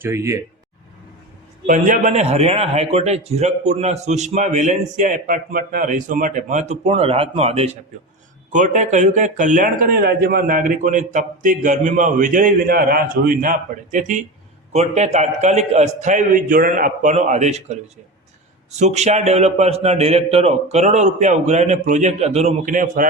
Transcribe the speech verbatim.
જોઈએ। પંજાબ અને હરિયાણા હાઈકોર્ટે ઝીરકપુરના સુષ્મા વેલેન્સિયા એપાર્ટમેન્ટના રહીશો માટે મહત્વપૂર્ણ રાહતનો આદેશ આપ્યો। કોર્ટે કહ્યું કે કલ્યાણકારી રાજ્યમાં નાગરિકોની તપતી ગરમીમાં વીજળી વિના રાહ જોવી ના પડે, તેથી કોર્ટે તાત્કાલિક અસ્થાયી વીજ જોડાણ આપવાનો આદેશ કર્યો છે। સુક્ષા ડેવલપર્સના ડિરેક્ટરો કરોડો રૂપિયા ઉઘરાવીને પ્રોજેક્ટ અધૂરો મૂકીને ફરાર